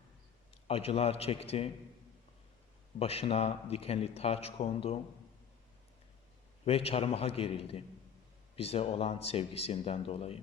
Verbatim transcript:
acılar çekti, başına dikenli taç kondu ve çarmıha gerildi bize olan sevgisinden dolayı.